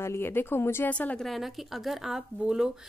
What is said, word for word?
लिए। देखो मुझे ऐसा लग रहा है ना कि अगर आप बोलो